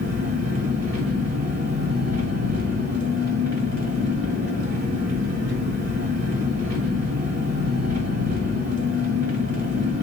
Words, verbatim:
(no speech)